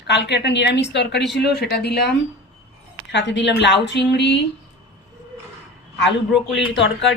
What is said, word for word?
কালকে একটা নিরামিষ তরকারি ছিল, সেটা দিলাম। সাথে দিলাম লাউ চিংড়ি, আলু ব্রোকলির তরকারি।